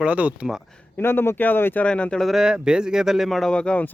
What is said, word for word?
ಬಳಸ್ಕೊಳ್ಳೋದು ಉತ್ತಮ. ಇನ್ನೊಂದು ಮುಖ್ಯವಾದ ವಿಚಾರ ಏನಂತ ಹೇಳಿದ್ರೆ ಬೇಸಿಗೆದಲ್ಲಿ ಮಾಡುವಾಗ ಒಂದು